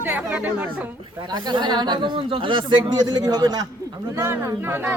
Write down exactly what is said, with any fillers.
আচ্ছা চেক দিয়ে দিলে কি হবে না? আমরা না না